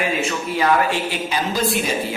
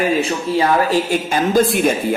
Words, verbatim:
ratio की यहाँ एक एक एम्बेसी रहती है,